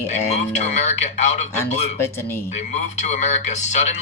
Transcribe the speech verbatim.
They moved to America out of the blue. They moved to America suddenly.